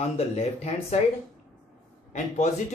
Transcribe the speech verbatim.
on the left hand side and positive